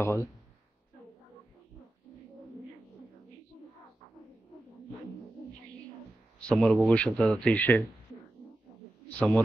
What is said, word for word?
hall. समोर बघू शकता अतिशय समोर